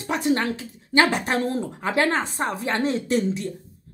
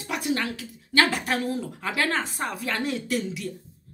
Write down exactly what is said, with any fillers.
party na nya bata no no abia na serve ya na etendi